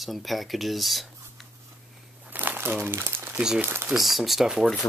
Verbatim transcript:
some packages. Um, these are this is some stuff ordered from